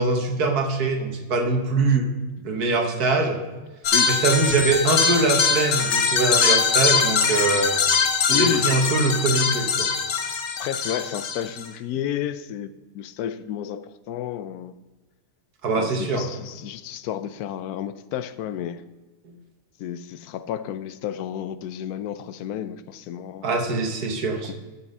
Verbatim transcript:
un supermarché, donc c'est pas non plus le meilleur stage. Oui. Mais je t'avoue que j'avais un peu la flemme de trouver un meilleur stage, donc euh, j'ai pris un peu le premier truc. Après, c'est vrai que c'est un stage ouvrier, c'est le stage le moins important. Ah bah c'est, c'est sûr. Juste, c'est juste histoire de faire un mois de stage, quoi, mais ce ne sera pas comme les stages en deuxième année, en troisième année, donc je pense que c'est moins... Ah, c'est, c'est sûr.